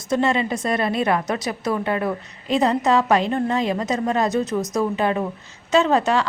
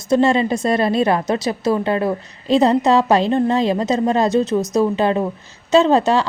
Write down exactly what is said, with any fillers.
వస్తున్నారంట sir అని రాథోడ్ చెప్తూ ఉంటాడు. ఇదంతా పైనున్న యమధర్మరాజు చూస్తూ ఉంటాడు. తర్వాత